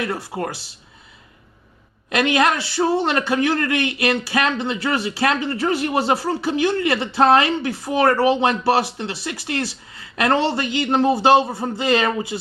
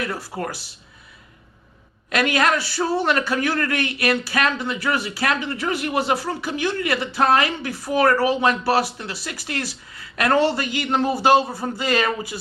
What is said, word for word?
of course. And he had a shul in a community in Camden, New Jersey. Camden, New Jersey was a frum community at the time before it all went bust in the sixties. And all the Yidden moved over from there, which is